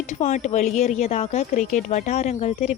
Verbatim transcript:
What வெளியேறியதாக cricket வட்டாரங்கள் தெரிவித்தன.